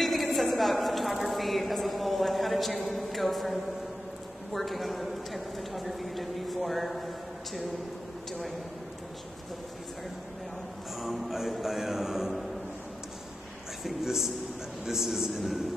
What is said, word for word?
What do you think it says about photography as a whole, and how did you go from working on the type of photography you did before to doing what these are now? Um, I, I, uh, I think this, this is in a